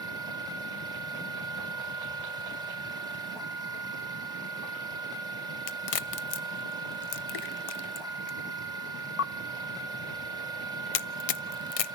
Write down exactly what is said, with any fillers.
(no speech)